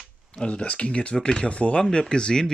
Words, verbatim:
Also das ging jetzt wirklich hervorragend. Ihr habt gesehen,